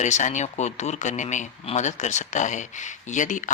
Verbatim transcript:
परेशानियों को दूर करने में मदद कर सकता है। यदि